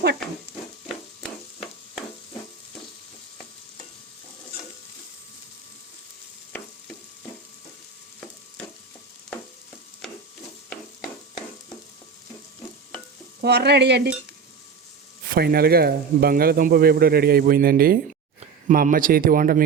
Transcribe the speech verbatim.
वाटाणा. కూర రెడీ అండి. ఫైనల్గా బంగాళదుంప వేపుడు రెడీ అయిపోయిందండి. మా అమ్మ చేతి వంట